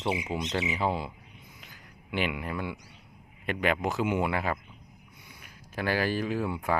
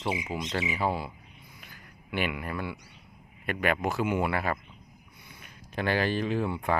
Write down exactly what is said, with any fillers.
ทรงผมตัวนี้เฮาเน้นให้มันเฮ็ดแบบบ่คือหมู่นะครับจังได๋ก็อย่าลืมฝาก